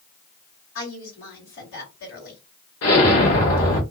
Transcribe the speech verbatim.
I used mine, said Beth bitterly.